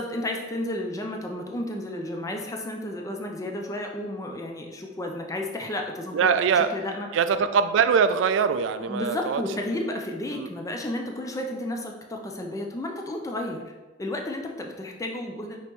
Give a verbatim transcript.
انت عايز تنزل الجيم، طب ما تقوم تنزل الجيم، عايز تحس ان انت وزنك زياده شويه قوم يعني شوف وزنك، عايز تحلق تظبط يا شكل يا دقنك. يا تتقبّلوا يا تغيّروا، يعني ما بالضبط، تقعدش والتغيير بقى في إيديك، ما إمم. بقاش إن أنت كل شوية تدّي لنفسك طاقة سلبية، طب ما أنت تقوم تغيّر، الوقت اللي أنت بت بتحتاجه وجهدك